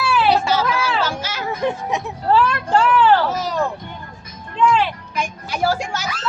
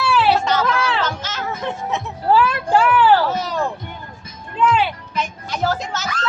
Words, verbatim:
One, two! Sige! Ayusin mo!